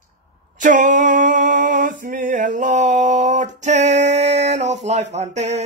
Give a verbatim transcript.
Choose me, Lord, chain of life and death.